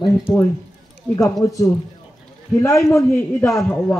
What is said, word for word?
mai poi i gam uchu hilai mon hi ida hawa